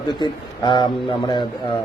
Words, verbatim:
বিদ্যুতের মানে